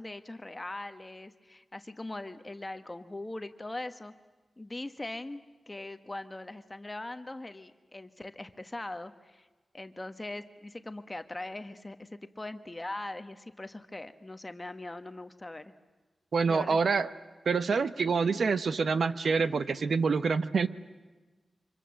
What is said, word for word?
de hechos reales, así como el, el, la del Conjuro y todo eso, dicen que cuando las están grabando el, el set es pesado. Entonces dice como que atrae ese, ese tipo de entidades y así, por eso es que, no sé, me da miedo, no me gusta ver. De Bueno, verdad que ahora, pero sabes que cuando dices eso suena más chévere porque así te involucran menos.